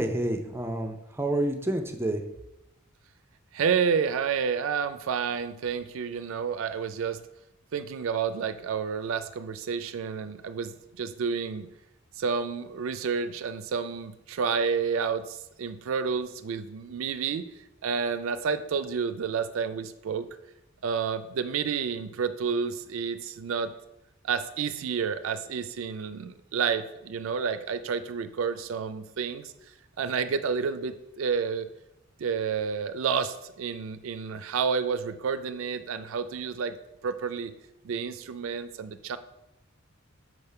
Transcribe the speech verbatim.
Hey, hey, um, how are you doing today? Hey, hi, I'm fine, thank you. You know, I, I was just thinking about like our last conversation, and I was just doing some research and some tryouts in Pro Tools with MIDI. And as I told you the last time we spoke, uh, the MIDI in Pro Tools it's not as easier as is in live. You know, like I try to record some things, and I get a little bit. Uh, uh, lost in in how I was recording it and how to use like properly the instruments and the cha-